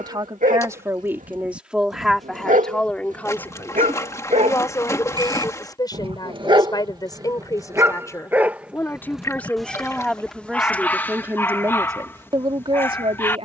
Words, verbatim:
talk of Paris for a week and his full half a hat tolerant consequences. He also has a painful suspicion that, in spite of this increase of stature, one or two persons still have the perversity to think him diminutive. The little girls who are being